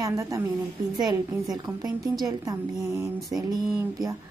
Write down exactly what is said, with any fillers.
También el pincel, el pincel con Painting Gel también se limpia